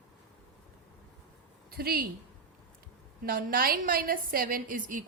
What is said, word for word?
three. Now nine minus seven is equal